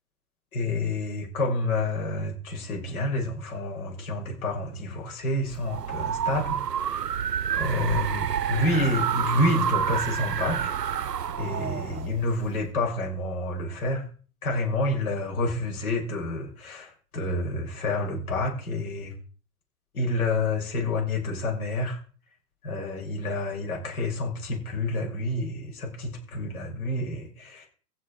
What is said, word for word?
Et comme, heu, tu sais bien, les enfants qui ont des parents divorcés, ils sont un peu instables. Hem, lui lui, il doit passer son bac et il ne voulait pas vraiment le faire. Carrément, il, heu, refusait de de faire le bac et il, heu, s'éloignait de sa mère. Heu, il a il a créé son petit pull à lui et sa petite bulle à lui et